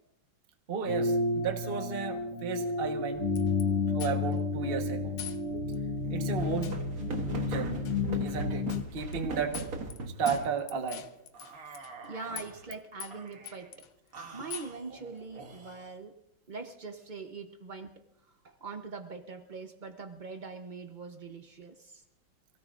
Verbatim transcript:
Oh yes, that was a phase I went through about two years ago. It's a own journey, isn't it? Keeping that starter alive. Yeah, it's like having a pet. Mine eventually, well, let's just say it went on to the better place, but the bread I made was delicious.